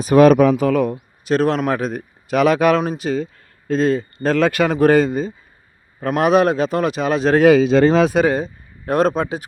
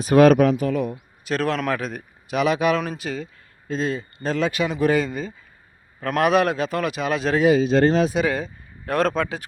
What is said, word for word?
శివారు ప్రాంతంలో చెరువు అన్నమాట. ఇది చాలా కాలం నుంచి ఇది నిర్లక్ష్యానికి గురైంది. ప్రమాదాలు గతంలో చాలా జరిగాయి, జరిగినా సరే ఎవరు పట్టించుకో